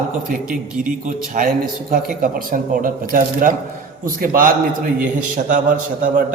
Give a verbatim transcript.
को फेंक के गिरी को छाया में सुखा के कपरसन पाउडर पचास ग्राम। उसके बाद मित्रों ये है शतावर शतावर